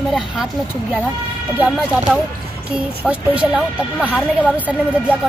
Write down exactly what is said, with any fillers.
मेरे हाथ में छूट गया था, क्योंकि अब मैं चाहता हूँ कि फर्स्ट पोजीशन लाऊं। तब मैं हारने के बाद सर ने मुझे दिया